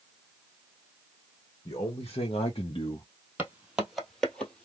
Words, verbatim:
The only thing I can do